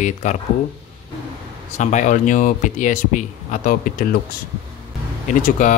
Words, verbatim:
bit karbu sampai all new bit E S P atau bit deluxe. Ini juga